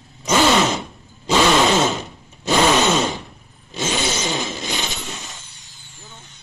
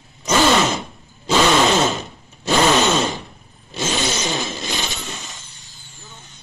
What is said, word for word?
(no speech)